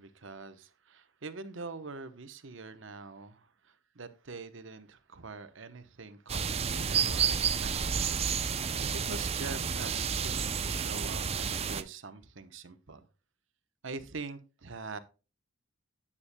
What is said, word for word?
because even though we're busier now, that day didn't require anything complicated or expensive. It was just us choosing to show up and enjoy something simple. I think that